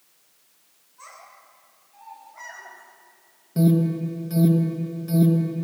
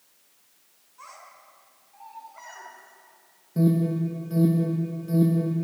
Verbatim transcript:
Mm-hmm.